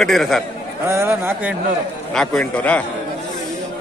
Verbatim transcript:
sir ನಾಲ್ಕು ಎಂಟುನೂರು ನಾಲ್ಕು ಎಂಟುನೂರಾ